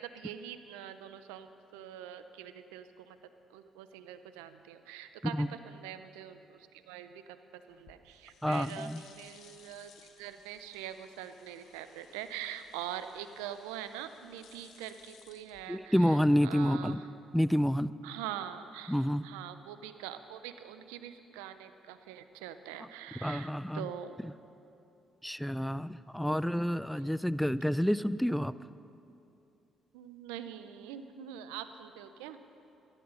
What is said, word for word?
मतलब यही दोनों सॉन्ग्स की वजह से उसको मतलब वो सिंगर को जानती हूँ, तो काफ़ी पसंद है मुझे, उसकी वॉइस भी काफ़ी पसंद है। हाँ फिर फिर सिंगर में श्रेया घोषाल मेरी फेवरेट है, और एक वो है ना नीति करके कोई है। नीति मोहन नीति मोहन नीति मोहन हाँ हम्म हाँ, वो भी का वो भी उनकी भी गाने काफ़ी अच्छे होते हैं। हाँ हाँ हाँ। तो अच्छा, और जैसे ग, गजलें सुनती हो आप? नहीं आप सुनते हो क्या?